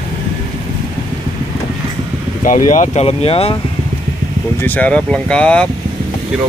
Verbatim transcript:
Kita lihat dalamnya, kunci serep lengkap,